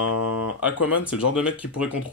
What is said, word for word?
Un Aquaman, c'est le genre de mec qui pourrait contrôler